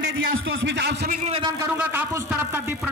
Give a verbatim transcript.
आप सभी को निवेदन करूंगा कि आप उस तरफ का दीप